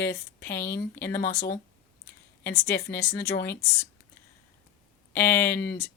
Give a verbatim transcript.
with pain in the muscle and stiffness in the joints. And